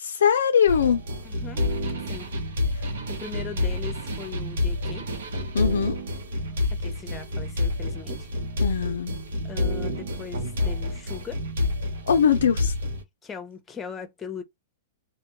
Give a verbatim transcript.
Sério? Uhum, sim. O primeiro deles foi o J K. Uhum. Só que esse já faleceu, infelizmente. Ah. Uh, depois teve o Suga. Oh, meu Deus! Que é um que é pelo